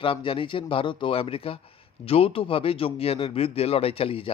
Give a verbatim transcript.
Trump জানিয়েছেন ভারত ও America যৌথভাবে জঙ্গিয়ানের বিরুদ্ধে লড়াই চালিয়ে যাবে।